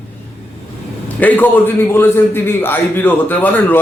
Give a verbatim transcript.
এই খবর যিনি বলেছেন তিনি আইবিরও হতে পারেন।